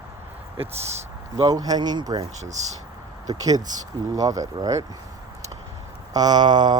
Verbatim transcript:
It's low-hanging branches. The kids love it, right? Uh,